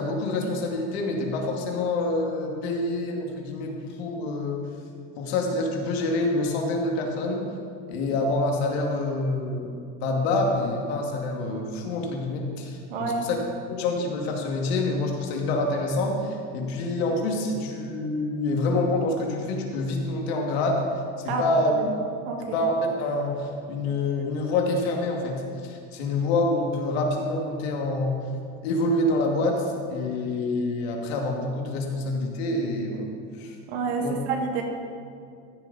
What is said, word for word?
beaucoup de responsabilités, mais tu n'es pas forcément euh, payé entre guillemets, pour, euh, pour ça. C'est-à-dire que tu peux gérer une centaine de personnes et avoir un salaire euh, pas bas, mais pas un salaire euh, fou, entre guillemets. Donc c'est pour ça Ouais. qu'il y a beaucoup de gens qui veulent faire ce métier, mais moi je trouve ça hyper intéressant. Et puis en plus, si tu es vraiment bon dans ce que tu fais, tu peux vite monter en grade. C'est Ah, pas, ok. c'est pas en fait un- une, une voie qui est fermée en fait. C'est une voie où on peut rapidement monter en évoluer dans la boîte et après avoir beaucoup de responsabilités. Et, Ouais, voilà. c'est ça l'idée.